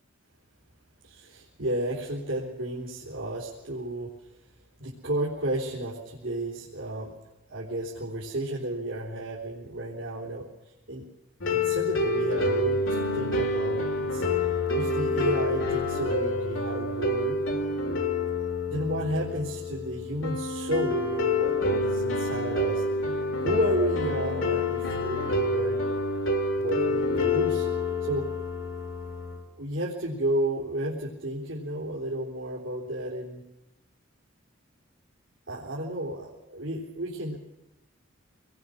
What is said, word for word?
Yeah, actually, that brings us to the core question of today's, um, I guess, conversation that we are having right now. You know, in, and suddenly we have really to think about is if the A I takes away the hard work, then what happens to the human soul? You know, what, what is inside us? Who are we uh, if we learn what we may lose? So we have to go. We have to think, you know, a little more about that and I, I don't know. We we can